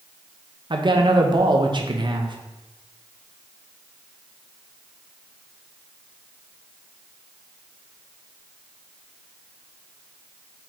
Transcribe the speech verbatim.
I've got another ball which you can have.